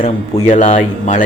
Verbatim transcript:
புயலாய் மழை